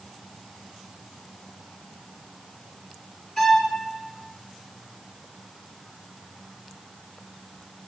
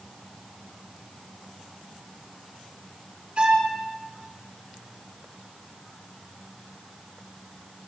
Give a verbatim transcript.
(no speech)